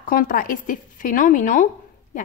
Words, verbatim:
contra este fenomeno,